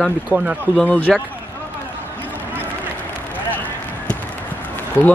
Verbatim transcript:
Bir korner kullanılacak.